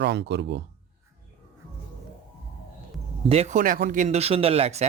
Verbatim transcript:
রং করব। দেখুন এখন কিন্তু সুন্দর লাগছে।